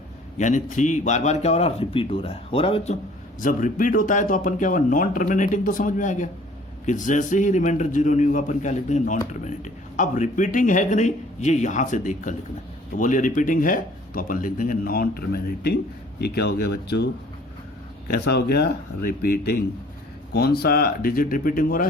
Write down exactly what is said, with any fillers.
यानी थ्री बार बार क्या हो रहा है, रिपीट हो रहा है। हो रहा है बच्चों, जब रिपीट होता है तो अपन क्या हुआ, नॉन टर्मिनेटिंग। तो समझ में आ गया कि जैसे ही रिमाइंडर जीरो नहीं होगा अपन क्या लिख देंगे, नॉन टर्मिनेटिंग। अब रिपीटिंग है कि नहीं ये यहां से देखकर लिखना है। तो बोलिए रिपीटिंग है तो अपन लिख देंगे नॉन टर्मिनेटिंग। ये क्या हो गया बच्चों, कैसा हो गया, रिपीटिंग। कौन सा डिजिट रिपीटिंग हो रहा है,